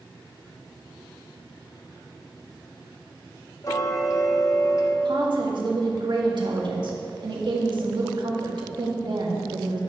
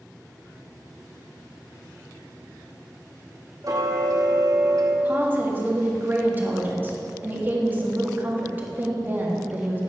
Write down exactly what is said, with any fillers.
Hans had exhibited great intelligence, and it gave me some little comfort to think then that he was